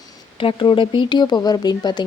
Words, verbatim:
டிராக்டரோட PTO power அப்படின்னு பார்த்தீங்கன்னா